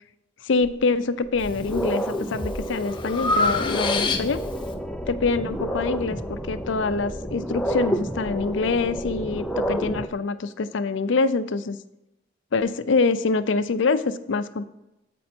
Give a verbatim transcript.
Sí, pienso que piden el inglés a pesar de que sea en español. Yo lo hago en español. Te piden un poco de inglés porque todas las instrucciones están en inglés y toca llenar formatos que están en inglés. Entonces, pues eh, si no tienes inglés es más complicado.